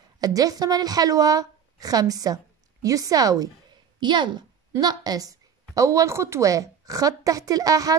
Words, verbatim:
قديش ثمن الحلوى؟ خمسة. يساوي، يلا نقص أول خطوة خط تحت الآحاد